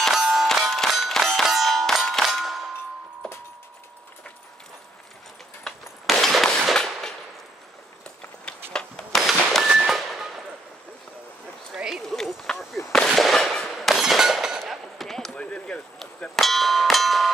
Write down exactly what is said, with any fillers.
Great. That was dead. Well, he didn't get a step.